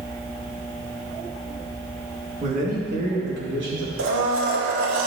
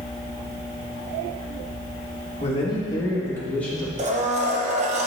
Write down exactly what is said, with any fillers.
With any area of the conditions of